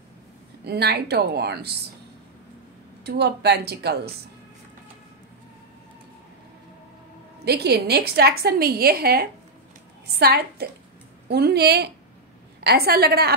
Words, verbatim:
Knight of Wands, Two of Pentacles. देखिए next action में ये है, शायद उन्हें ऐसा लग रहा है